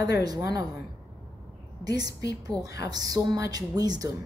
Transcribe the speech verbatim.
Father is one of them. These people have so much wisdom.